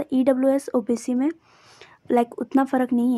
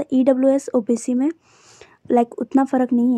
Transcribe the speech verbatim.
EWS OBC में like उतना फ़र्क नहीं है।